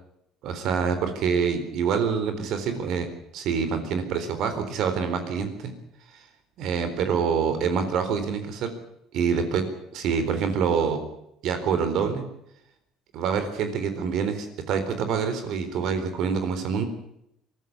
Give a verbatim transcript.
O sea, porque igual empecé así, pues, eh, si mantienes precios bajos, quizás vas a tener más clientes, eh, pero es más trabajo que tienes que hacer. Y después, si por ejemplo ya cobro el doble, va a haber gente que también es- está dispuesta a pagar eso y tú vas a ir descubriendo como ese mundo.